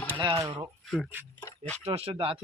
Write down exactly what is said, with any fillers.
ಬೆಳೆ ಅವರು ಎಷ್ಟು ವರ್ಷದ